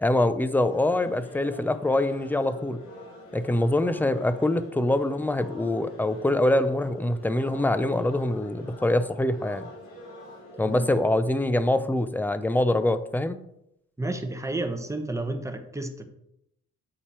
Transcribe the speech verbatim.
اما واذا واه يبقى الفعل في الاخر اي ان جي على طول. لكن ما اظنش هيبقى كل الطلاب اللي هم هيبقوا او كل اولياء الامور هيبقوا مهتمين ان هم يعلموا اولادهم بالطريقه الصحيحه يعني. هم بس يبقوا عاوزين يجمعوا فلوس، يعني يجمعوا درجات، فاهم؟ ماشي، دي حقيقة، بس انت لو انت ركزت